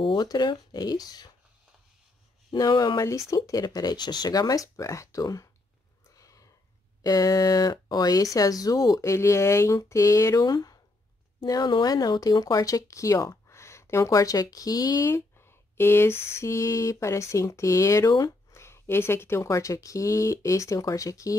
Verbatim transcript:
outra, é isso? Não, é uma lista inteira, peraí, deixa eu chegar mais perto. É, ó, esse azul, ele é inteiro... Não, não é não, tem um corte aqui, ó. Tem um corte aqui, esse parece inteiro, esse aqui tem um corte aqui, esse tem um corte aqui.